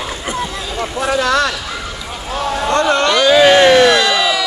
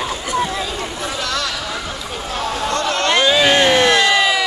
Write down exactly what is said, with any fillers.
Fora da área.